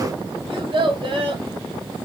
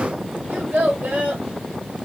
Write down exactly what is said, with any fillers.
You go, girl.